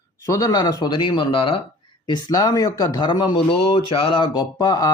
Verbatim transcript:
సోదరులారా, సోదరీమణులారా, ఇస్లాం యొక్క ధర్మములో చాలా గొప్ప